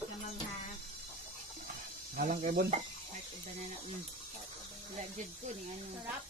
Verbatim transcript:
Kamang ha. Halang kay Bon. Kahit iba na na. Wala dyan ko ni ano. Sarap.